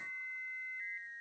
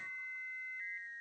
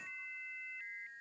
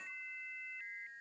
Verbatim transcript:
(no speech)